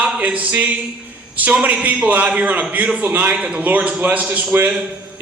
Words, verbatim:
out and see so many people out here on a beautiful night that the Lord's blessed us with.